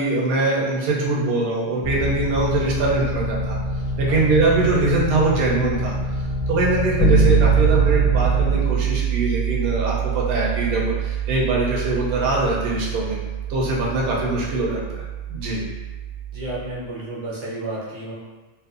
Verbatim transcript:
मैं उनसे झूठ बोल रहा हूँ और कहीं न कहीं मैं उनसे रिश्ता नहीं रखना चाहता। लेकिन मेरा भी जो रीज़न था वो जेन्युइन था। तो कहीं न कहीं जैसे काफ़ी ज़्यादा मैंने बात करने की कोशिश की, लेकिन आपको पता है कि जब एक बार जैसे वो दरार आ जाती है रिश्तों में, तो उसे भरना काफ़ी मुश्किल हो जाता है। जी। जी, आपने बिल्कुल बस सही बात की।